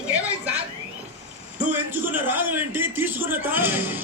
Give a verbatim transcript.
ఏమైంది సార్? నువ్వు ఎంచుకున్న రాగం ఏంటి, తీసుకున్న తాళం ఏంటి?